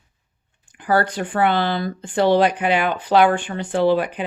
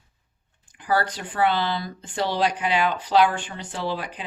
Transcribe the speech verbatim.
Hearts are from a silhouette cutout. Flowers from a silhouette cutout.